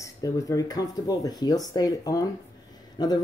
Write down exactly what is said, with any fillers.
That was very comfortable. The heel stayed on. Now the